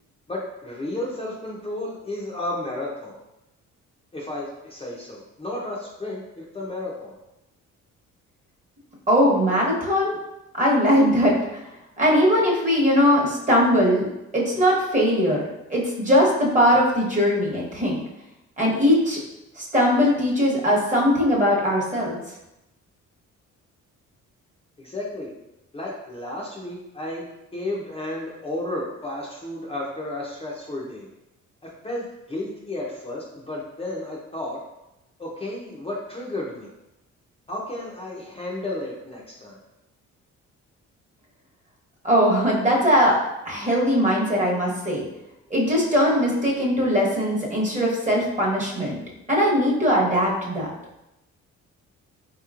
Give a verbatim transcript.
But real self control is a marathon, if I say so. Not a sprint, it's a marathon. Oh, marathon? I like that. And even if we, you know, stumble, it's not failure. It's just the part of the journey, I think. And each stumble teaches us something about ourselves. Exactly. Like last week, I caved and ordered fast food after a stressful day. I felt guilty at first, but then I thought, okay, what triggered me? How can I handle it next time? Oh, that's a healthy mindset, I must say. It just turned mistake into lessons instead of self punishment. And I need to adapt to that.